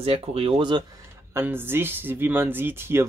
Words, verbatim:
Sehr kuriose. An sich, wie man sieht, hier